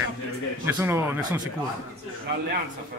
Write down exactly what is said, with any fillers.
Ne sono, ne sono sicuro. L'alleanza